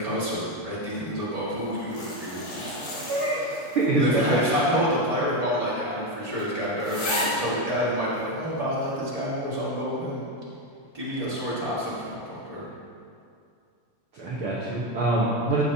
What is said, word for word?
Also, I think the local I know the player involved, like, yeah, I'm for sure this guy better. So the dad might be like, oh, if I let this guy more, so I'll go with him. Give me a sore top, something. I got you. Um, but